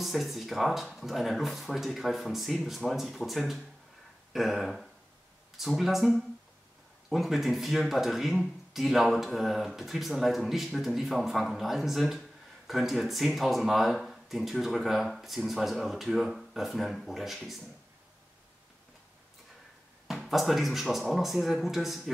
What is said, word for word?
sechzig Grad und einer Luftfeuchtigkeit von zehn bis neunzig Prozent äh, zugelassen und mit den vielen Batterien, die laut äh, Betriebsanleitung nicht mit dem Lieferumfang enthalten sind, könnt ihr zehntausend Mal den Türdrücker bzw. eure Tür öffnen oder schließen. Was bei diesem Schloss auch noch sehr, sehr gut ist, ihr